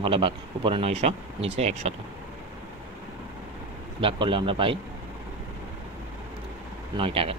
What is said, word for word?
হলে ভাগ, উপরে নয়শো নিচে একশত, ভাগ করলে আমরা পাই নয় টাকা।